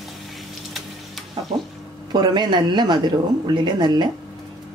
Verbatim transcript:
അപ്പോൾ പുറമേ നല്ല മധുരവും ഉള്ളിൽ നല്ല